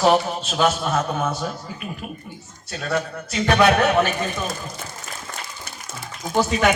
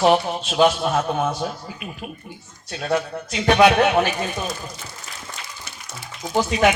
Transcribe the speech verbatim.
সুভাষ মাহাতো মহাশয় একটু উঠুন প্লিজ, ছেলেরা চিনতে পারবে, অনেকদিন তো উপস্থিত